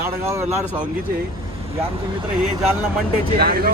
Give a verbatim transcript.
लाडगाव लाड सॉंगीचे आमचे मित्र हे जालना मंडेचे